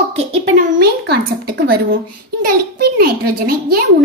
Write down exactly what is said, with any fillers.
Okay, இப்போ நம்ம main கான்செப்டுக்கு வருவோம். இந்த லிக்விட் நைட்ரஜனை ஏன்